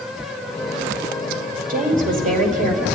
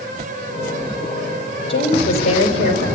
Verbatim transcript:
James was very careful.